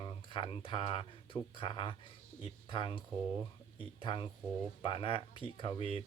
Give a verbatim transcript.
ขันธาทุกขาอิทังโขอิทังโขปานะภิกขเว